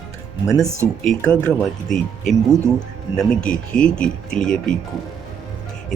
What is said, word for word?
ಮನಸ್ಸು ಏಕಾಗ್ರವಾಗಿದೆ ಎಂಬುದು ನಮಗೆ ಹೇಗೆ ತಿಳಿಯಬೇಕು?